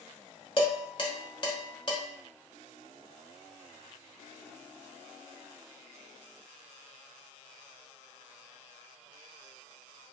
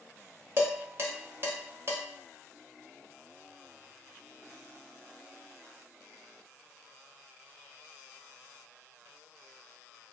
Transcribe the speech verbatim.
(no speech)